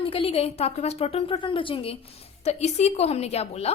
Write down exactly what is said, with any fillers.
निकल ही गए तो आपके पास प्रोटॉन प्रोटॉन बचेंगे। तो इसी को हमने क्या बोला,